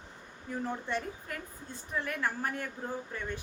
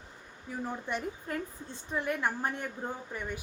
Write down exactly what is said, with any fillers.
ನೀವು ನೋಡ್ತಾ ಇರಿ ಫ್ರೆಂಡ್ಸ್. ಇಷ್ಟರಲ್ಲೇ ನಮ್ಮನೆಯ ಗೃಹ ಪ್ರವೇಶ